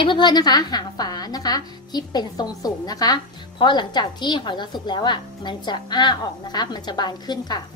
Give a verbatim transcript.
เพื่อนๆนะคะหาฝานะคะที่เป็นทรงสูงนะคะเพราะหลังจากที่หอยเราสุกแล้วอ่ะมันจะอ้าออกนะคะมันจะบานขึ้นค่ะ